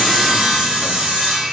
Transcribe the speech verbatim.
(no speech)